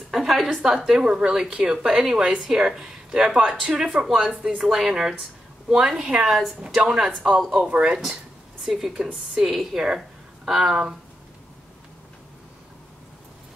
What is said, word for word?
and I just thought they were really cute. But anyways, here, I bought two different ones, these lanterns. One has donuts all over it. See if you can see here. Um,